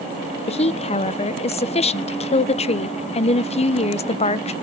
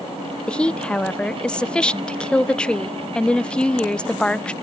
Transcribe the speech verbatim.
The heat, however, is sufficient to kill the tree, and in a few years the bark